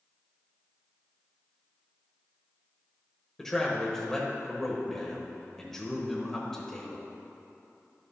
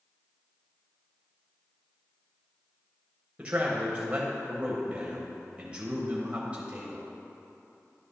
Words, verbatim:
The travelers let the rope down and drew him up to daylight.